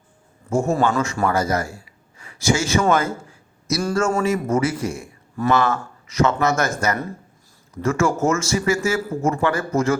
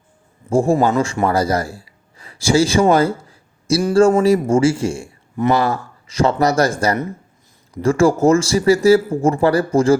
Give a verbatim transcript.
বহু মানুষ মারা যায়। সেই সময় ইন্দ্রমণি বুড়িকে মা স্বপ্নাদেশ দেন দুটো কলসি পেতে পুকুর পাড়ে পুজো